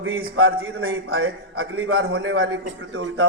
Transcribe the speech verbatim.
भी इस बार जीत नहीं पाए, अगली बार होने वाली कुछ प्रतियोगिता